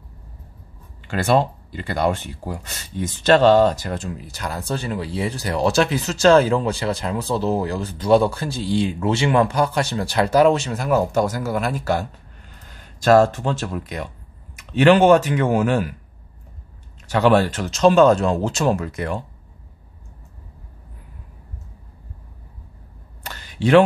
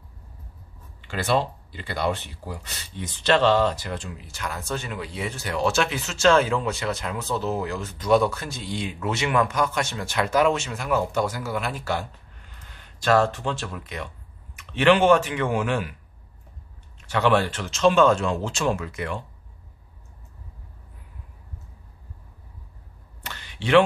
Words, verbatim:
그래서 이렇게 나올 수 있고요. 이 숫자가 제가 좀 잘 안 써지는 거 이해해주세요. 어차피 숫자 이런 거 제가 잘못 써도 여기서 누가 더 큰지 이 로직만 파악하시면 잘 따라오시면 상관없다고 생각을 하니까. 자, 두 번째 볼게요. 이런 거 같은 경우는 잠깐만요. 저도 처음 봐가지고 한 오 초만 볼게요. 이런